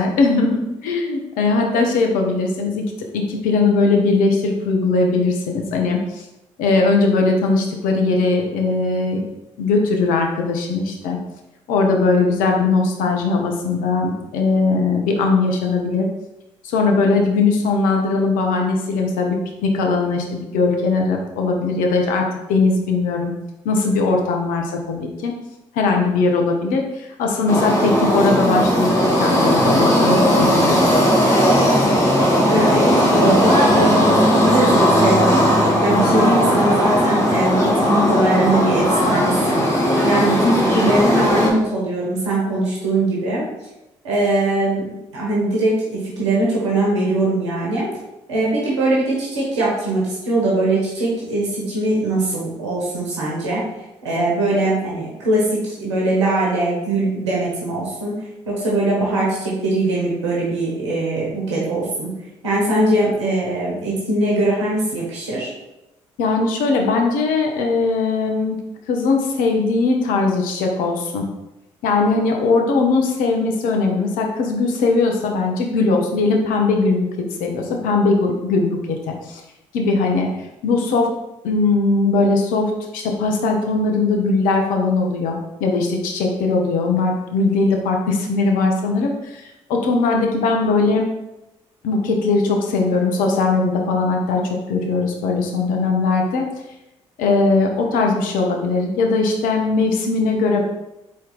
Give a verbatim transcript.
Eee, hatta şey yapabilirsiniz, iki t iki planı böyle birleştirip uygulayabilirsiniz. Hani, eee, önce böyle tanıştıkları yere, eee, götürür arkadaşını, işte. Orada böyle güzel bir nostalji havasında, eee, bir an yaşanabilir. Sonra böyle hadi günü sonlandıralım bahanesiyle mesela bir piknik alanına, işte, bir göl kenarı olabilir ya da, işte, artık deniz bilmiyorum. Nasıl bir ortam varsa tabii ki herhangi bir yer olabilir. Asıl mesela teknik orada başlayabilir. oluyorum sen konuştuğun gibi. Eee, hani, direkt fikirlerine çok önem veriyorum yani. Eee, peki, böyle, bir de çiçek yaptırmak istiyor da, böyle, çiçek, eee, seçimi nasıl olsun sence? Eee, böyle, hani, klasik, böyle, lale, gül demet mi olsun yoksa, böyle, bahar çiçekleriyle mi, böyle, bir, eee, buket olsun? Yani sence, eee, etkinliğe göre hangisi yakışır? Yani, şöyle, bence, emm, kızın sevdiği tarzı çiçek olsun. Yani, hani, orada onun sevmesi önemli. Mesela kız gül seviyorsa bence gül olsun. Diyelim pembe gül buketi seviyorsa pembe gül gül buketi gibi, hani. Bu soft, ımm, böyle soft, işte, pastel tonlarında güller falan oluyor ya da, işte, çiçekleri oluyor. Onlar gül değil de farklı isimleri var sanırım. O tonlardaki ben böyle buketleri çok seviyorum. Sosyal medyada falan hatta çok görüyoruz böyle son dönemlerde. Eee, o tarz bir şey olabilir ya da, işte, mevsimine göre